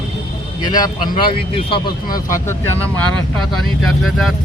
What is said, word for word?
गेल्या पंधरा वीस दिवसापासून सातत्यानं महाराष्ट्रात आणि त्यातल्या त्यात